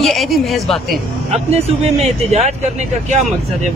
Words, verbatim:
ये ऐसी महज बातें हैं। अपने सूबे में एहतजाज करने का क्या मकसद है?